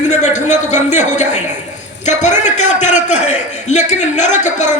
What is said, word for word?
में बैठूंगा तो गंदे हो जाएंगे। कपड़न का डरता है लेकिन नरक पर